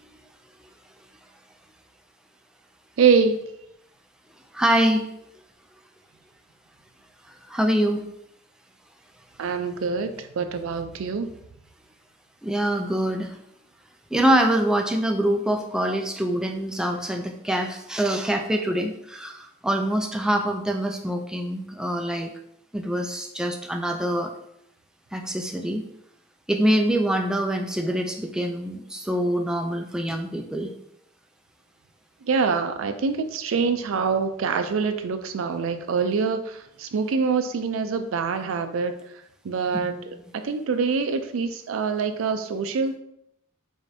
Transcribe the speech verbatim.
Hey, Hi, how are you? I'm good. What about you? Yeah, good. You know, I was watching a group of college students outside the caf- uh, cafe today. Almost half of them were smoking, uh, like it was just another accessory. It made me wonder when cigarettes became so normal for young people. Yeah, I think it's strange how casual it looks now. Like earlier, smoking was seen as a bad habit, but I think today it feels uh, like a social.